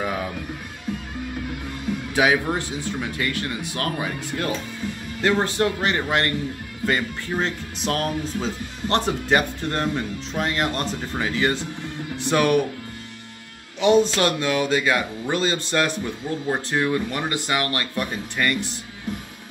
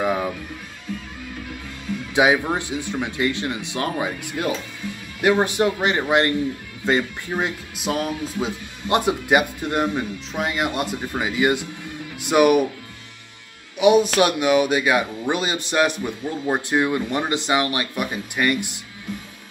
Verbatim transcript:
um, diverse instrumentation and songwriting skill. They were so great at writing vampiric songs with lots of depth to them and trying out lots of different ideas. So all of a sudden, though, they got really obsessed with World War Two and wanted to sound like fucking tanks.